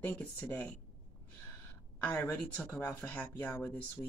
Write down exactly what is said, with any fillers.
I think it's today. I already took her out for happy hour this week.